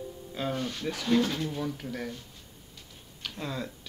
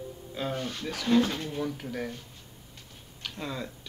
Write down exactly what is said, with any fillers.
uh, let's quickly move on to the uh,